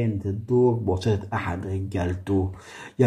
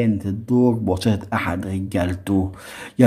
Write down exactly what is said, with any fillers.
انت الدور وصلت أحد رجالته.